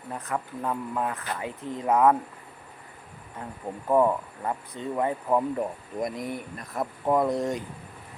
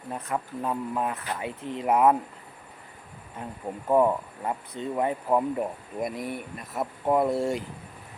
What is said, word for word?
นะครับนำมาขายที่ร้านทางผมก็รับซื้อไว้พร้อมดอกตัวนี้นะครับก็เลย